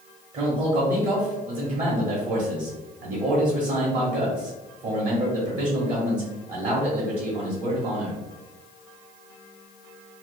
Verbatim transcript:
Colonel Polkovnikov was in command of their forces, and the orders were signed by Guz, former member of the Provisional Government, allowed at liberty on his word of honor.